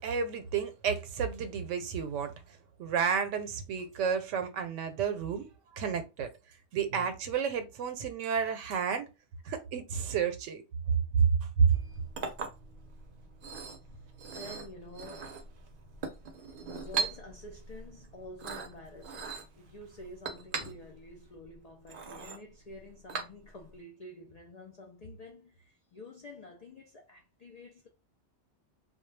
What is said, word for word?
Everything except the device you want. Random speaker from another room connected. The actual headphones in your hand, it's searching. Then, you know, voice assistants also embarrassing. You say something clearly, slowly, perfectly, and it's hearing something completely different than something when you say nothing, it activates